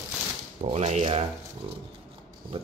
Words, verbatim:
Bộ này